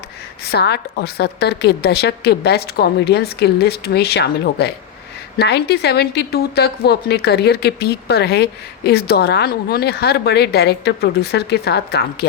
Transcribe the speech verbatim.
साठ और सत्तर के दशक के बेस्ट कॉमेडियंस की लिस्ट में शामिल हो गए। उन्नीस सौ बहत्तर तक वो अपने करियर के पीक पर रहे। इस दौरान उन्होंने हर बड़े डायरेक्टर प्रोड्यूसर के साथ काम किया।